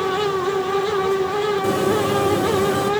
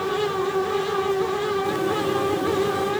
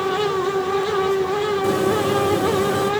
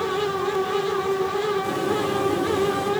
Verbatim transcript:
(no speech)